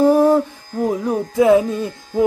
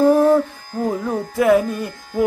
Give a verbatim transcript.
我路在你我